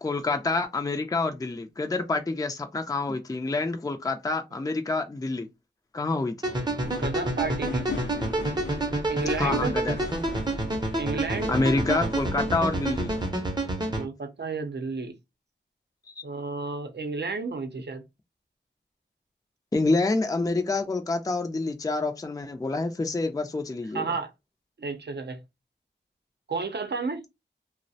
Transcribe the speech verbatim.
Kolkata, America और दिल्ली। गदर party की स्थापना कहाँ हुई थी? इंग्लैंड, कोलकाता, अमेरिका, दिल्ली, कहाँ हुई थी? गदर पार्टी इंग्लैंड, हाँ गदर, इंग्लैंड, अमेरिका, कोलकाता और दिल्ली। कोलकाता या दिल्ली? इंग्लैंड में हुई थी शायद। इंग्लैंड, अमेरिका, कोलकाता और दिल्ली, चार ऑप्शन मैंने बोला है, फिर से एक बार सोच लीजिए। हाँ अच्छा कोलकाता में